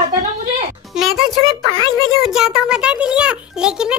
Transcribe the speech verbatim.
पता ना मुझे। मैं तो सुबह पाँच बजे उठ जाता हूँ, बता बिलिया, लेकिन मैं